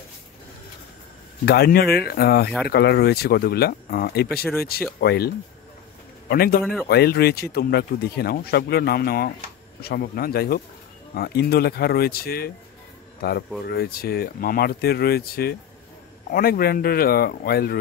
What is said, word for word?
গার্নিয়ারের hair colour রয়েছে কতগুলা, এই পাশে রয়েছে অয়েল, অনেক ধরনের অয়েল রয়েছে, তোমরা একটু দেখে নাও, সবগুলোর নাম নেওয়া সম্ভব না। যাই হোক, ইন্দো লেখার রয়েছে, তারপর রয়েছে মামাআর্থের রয়েছে, অনেক ব্র্যান্ডের অয়েল রয়েছে।